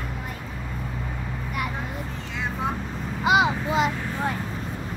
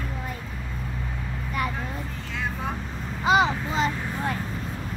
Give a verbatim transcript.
That good? Oh, boy, boy.